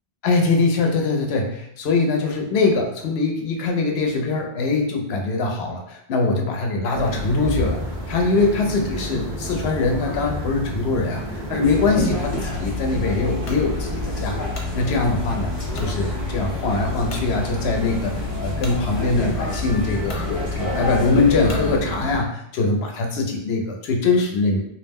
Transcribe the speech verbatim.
哎，接地气儿，对对对对。所以呢，就是那个从一一看那个电视片儿，哎，就感觉到好了，那我就把他给拉到成都去了。他因为他自己是四川人，他当然不是成都人啊，但是没关系，他自己在那边也有也有自己的家。那这样的话呢，就是这样晃来晃去啊，就在那个，呃，跟旁边的百姓这个这个摆摆龙门阵，喝喝茶呀，就能把他自己那个最真实的那